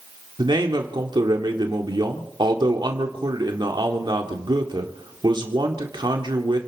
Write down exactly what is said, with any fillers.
The name of Contes Rémy de Morbihan, although unrecorded in the Almanach de Gotha, was one to conjure with